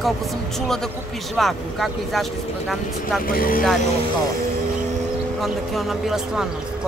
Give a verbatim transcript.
Колко съм чула да купиш ваку, како изашли с продавницу, tako je udarilo kola. Onda je ona bila stvarno